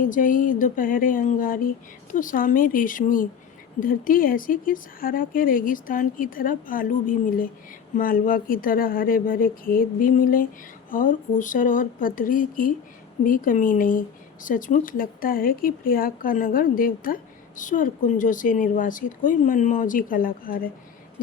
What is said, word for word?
जई दोपहरे अंगारी तो सामे रेशमी। धरती ऐसी कि सहारा के रेगिस्तान की तरह बालू भी मिले, मालवा की तरह हरे भरे खेत भी मिले और ऊसर और पतरी की भी कमी नहीं। सचमुच लगता है कि प्रयाग का नगर देवता स्वर कुंजों से निर्वासित कोई मनमौजी कलाकार है।